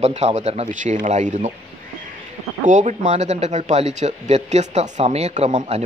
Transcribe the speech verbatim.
ബന്ധാവതരണ വിഷയങ്ങളായിരുന്നു. Covid മാനദണ്ഡങ്ങൾ പാലിച്ച് വ്യത്യസ്ത സമയക്രമം അനു